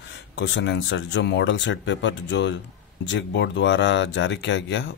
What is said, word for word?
Question answer. जो model set paper जो zig board द्वारा जारी किया गया